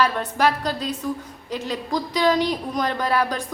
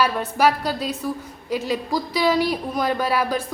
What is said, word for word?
ચાર વર્ષ બાદ કરી દઈશું એટલે પુત્રની ઉંમર બરાબર